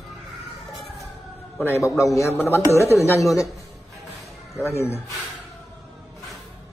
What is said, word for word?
Con này bọc đồng thì em nó bắn từ rất là nhanh luôn đấy. Các bạn nhìn này.